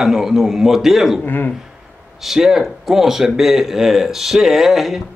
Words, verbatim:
no, no modelo, uhum. se é cônsul é, B, é C R,